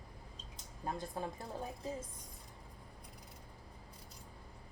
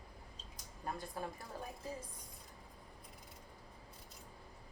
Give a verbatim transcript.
And I'm just going to peel it like this.